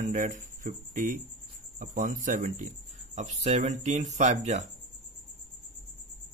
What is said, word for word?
Hundred fifty upon seventeen. अब seventeen five जा